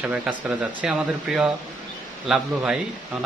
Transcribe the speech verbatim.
সবাই কাজ করে যাচ্ছে। আমাদের প্রিয় লাভলু ভাই